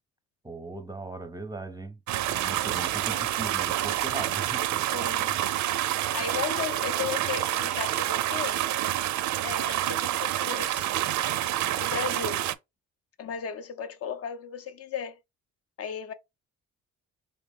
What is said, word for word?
Pô, da hora, verdade, hein? Muito bom, muito competitivo, mas é pouco errado. Sim. Aí ontem eu eu coloquei esse comentário que você fez, é, nas nossas redes do Brasil. Mas aí você pode colocar o que você quiser. Aí vai